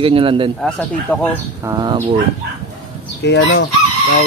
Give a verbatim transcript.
Ganyan lang din. Ah, sa tito ko. Ah, buo. Kaya ano,